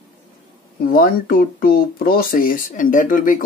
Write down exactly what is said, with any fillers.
one to two process, and that will be